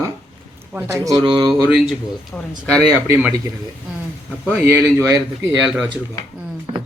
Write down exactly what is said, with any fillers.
ஒரு ஒரு இன்ச்சு போதும். கரையை அப்படியே மடிக்கிறது. அப்போ ஏழு இன்ச்சு உயரத்துக்கு ஏழரை வச்சுருக்கோம்.